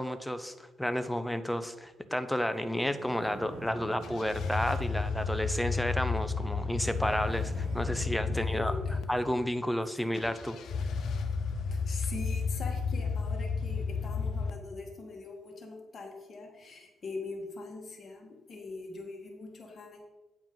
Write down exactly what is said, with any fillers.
muchos grandes momentos, tanto la niñez como la, la, la pubertad y la, la adolescencia éramos como inseparables. No sé si has tenido algún vínculo similar tú. Sí, sabes que ahora que estábamos hablando de esto me dio mucha nostalgia. En mi infancia eh, yo viví muchos años